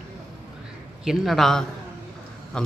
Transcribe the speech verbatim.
என்னடா